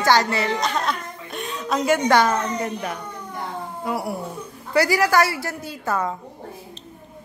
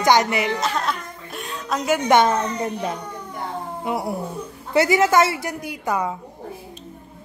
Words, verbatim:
channel. Ang ganda, ang ganda. Oo. Pwede na tayo dyan, tita.